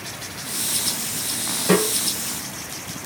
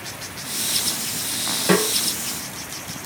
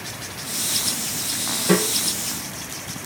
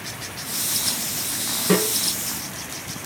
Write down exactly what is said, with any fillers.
(no speech)